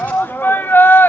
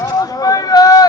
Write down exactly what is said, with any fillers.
(no speech)